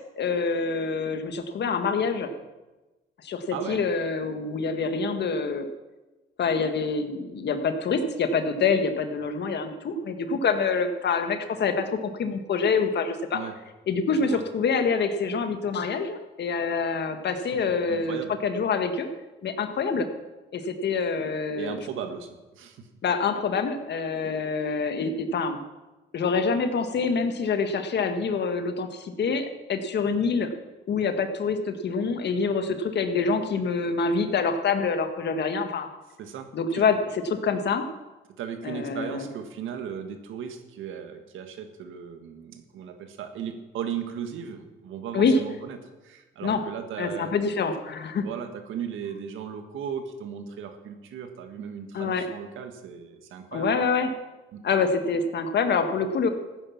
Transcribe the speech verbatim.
heu, je me suis retrouvée à un mariage sur Ah cette île, ouais? heu, où il y avait rien de enfin, il y avait il y a pas de touristes, il y a pas d'hôtel, il y a pas de logement, il y a rien du tout. Mais du coup, comme, heu, le enfin, le mec, je pense, avait pas trop compris mon projet ou enfin, je sais pas. Ouais, Et du coup, je je me suis vois. retrouvée à aller avec ces gens invités au mariage et à passer, heu, trois Incroyable quatre jours avec eux, mais incroyable. Et c'était, et heu, j improbable aussi. bah, improbable, heu et et enfin, j'aurais jamais pensé, même si j'avais cherché à vivre, heu, l'authenticité, être sur une île où il y a pas de touristes qui vont et vivre ce truc avec des gens qui me m'invitent à leur table alors que j'avais rien, enfin, C'est ça. donc tu vois, ces trucs comme ça, Tu as vécu une expérience heu qu'au final, heu, des touristes qui, heu, qui achètent le, mmh, comment on appelle ça? All all inclusive, vont pas oui, forcément connaître. Alors non, que là, tu heu, c'est un as peu différent. voilà, tu as connu les des gens locaux qui t'ont montré leur culture, tu as vu même une Ouais. tradition locale, c'est c'est Ouais, incroyable. ouais, ouais. Mmh. Ah bah, c'était c'était incroyable. Alors pour le coup, le